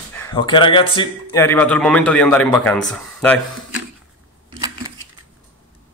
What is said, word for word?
Ok ragazzi, è arrivato il momento di andare in vacanza, dai!